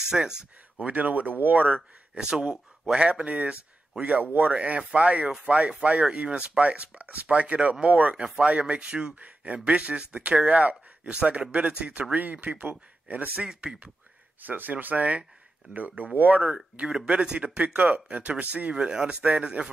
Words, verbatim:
sense when we're dealing with the water. And so what happened is, when you got water and fire, fire, fire even spike, spike it up more, and fire makes you ambitious to carry out your second ability to read people and to see people. So, see what I'm saying? And the, the water give you the ability to pick up and to receive it and understand this information.